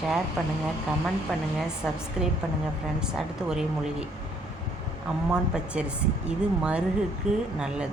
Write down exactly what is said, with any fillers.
Share பண்ணுங்கள், comment பண்ணுங்கள், subscribe பண்ணுங்கள் ஃப்ரெண்ட்ஸ். அடுத்து ஒரே மூலிகை அம்மான் பச்சரிசி. இது மருகுக்கு நல்லது.